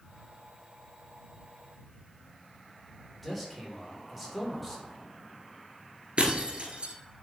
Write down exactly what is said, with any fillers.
Dusk came on and still no sign.